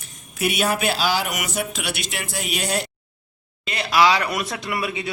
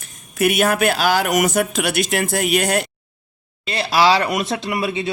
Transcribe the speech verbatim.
फिर यहाँ पे आर उनसठ रजिस्टेंस है, ये है ये आर उनसठ नंबर की जो